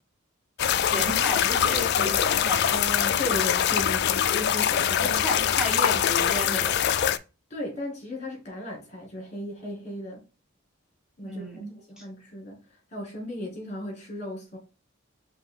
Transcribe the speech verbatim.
咸菜就是可以选菜，这个是菜菜叶子腌的。对，但其实它是橄榄菜，就是黑黑黑的，我就还挺喜欢吃的。还有生病也经常会吃肉松。